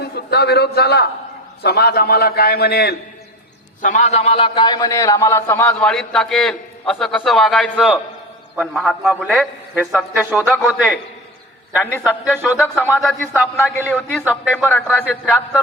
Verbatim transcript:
सुद्धा विरोध झाला. समाज आम्हाला काय म्हणेल, समाज आम्हाला काय म्हणेल, आम्हाला समाज वाळीत टाकेल, असं कसं वागायचं. पण महात्मा फुले हे सत्यशोधक होते. त्यांनी सत्यशोधक समाजाची स्थापना केली होती सप्टेंबर अठराशे त्र्याहत्तर